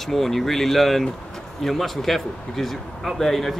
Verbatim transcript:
more, and you really learn. You're much more careful because up there, you know, if you